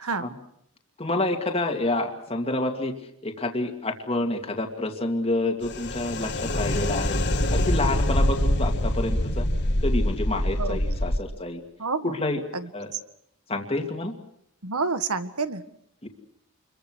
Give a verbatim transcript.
हां. हां. तुम्हाला एखादा या संदर्भातली एखादी आठवण, एखादा प्रसंग जो तुमच्या लक्षात राहिलेला आहे, अगदी लहानपणापासून आत्तापर्यंतचा कधी म्हणजे हो. माहेरचाही, सासरचाही हो, हो. कुठलाही अ, अगदीच. सांगता येईल तुम्हाला? हो, सांगते ना.